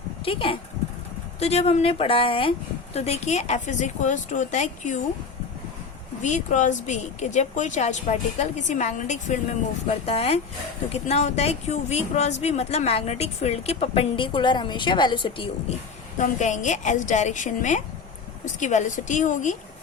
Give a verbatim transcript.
ठीक है। तो जब हमने पढ़ा है तो देखिए एफ इज इक्वल्स टू होता है क्यू वी क्रॉस बी, कि जब कोई चार्ज पार्टिकल किसी मैग्नेटिक फील्ड में मूव करता है तो कितना होता है क्यू वी क्रॉस बी, मतलब मैग्नेटिक फील्ड की परपेंडिकुलर हमेशा वेलोसिटी होगी। तो हम कहेंगे एस डायरेक्शन में उसकी वेलोसिटी होगी